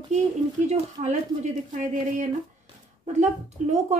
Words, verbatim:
कि इनकी जो हालत मुझे दिखाई दे रही है ना, मतलब लो